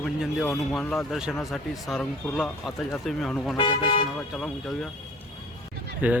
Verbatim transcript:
मंजनदेव हनुमानला दर्शनासाठी सारंगपूरला आता जातो मी हनुमानाच्या दर्शनाला. चला मग जाऊया. हे